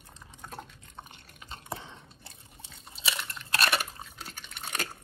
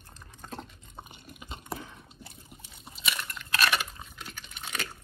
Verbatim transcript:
(no speech)